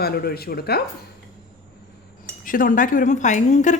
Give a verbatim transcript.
പാലൂടെ ഒഴിച്ചു കൊടുക്കാം. പക്ഷെ ഇത് ഉണ്ടാക്കി വരുമ്പോൾ ഭയങ്കര